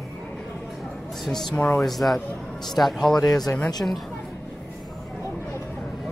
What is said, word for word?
Since tomorrow is that stat holiday, as I mentioned.